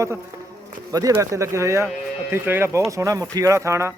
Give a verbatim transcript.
ਵਧੀਆ ਵੈਸੇ ਲੱਗੇ ਹੋਏ ਆ। ਹੱਥੀ ਟ੍ਰੇਲ ਬਹੁਤ ਸੋਹਣਾ ਮੁੱਠੀ ਵਾਲਾ ਥਾਣਾ।